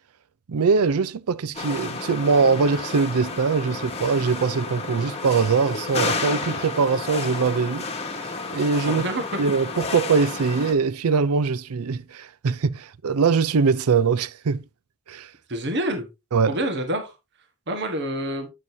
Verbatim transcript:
Mais je sais pas qu'est-ce qui c'est bon, on va dire que c'est le destin, je sais pas, j'ai passé le concours juste par hasard, sans sans aucune préparation, je l'avais eu et je me suis dit, heu: «Pourquoi pas essayer?» et finalement je suis là, je suis médecin donc C'est génial! ouais. Trop bien, j'adore. Ouais, moi, le